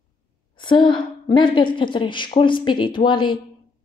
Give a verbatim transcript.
să meargă către școli spirituale